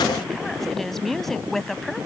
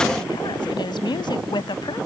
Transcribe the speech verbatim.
Yes, it is music with a purpose.